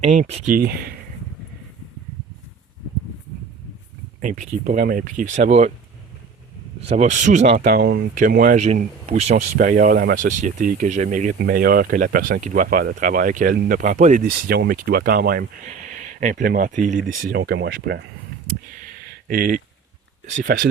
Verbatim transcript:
impliqué. Impliqué, pas vraiment impliqué. Ça va, ça va sous-entendre que moi, j'ai une position supérieure dans ma société, que je mérite meilleur que la personne qui doit faire le travail, qu'elle ne prend pas les décisions, mais qui doit quand même implémenter les décisions que moi je prends. Et c'est facile